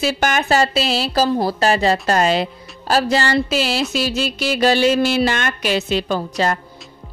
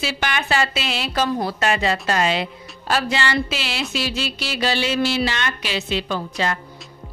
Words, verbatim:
से पास आते हैं कम होता जाता है। अब जानते हैं शिव जी के गले में नाग कैसे पहुंचा।